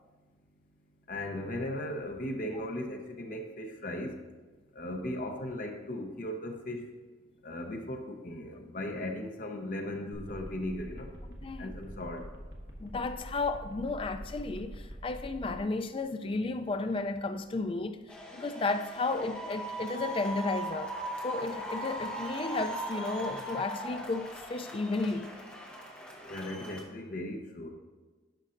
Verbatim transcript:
And whenever we Bengalis actually make fish fries, uh, we often like to cure the fish uh, before cooking uh, by adding some lemon juice or vinegar, you know, and some salt. That's how, no, actually, I feel marination is really important when it comes to meat because that's how it, it, it is a tenderizer. So it, it, it really helps, you know, to actually cook fish evenly. Yeah, that is actually very true.